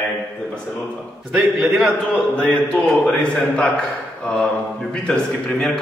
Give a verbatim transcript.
Zdaj pa se lotva. Zdaj, glede na to, da je to res en tak uh, ljubiteljski primer,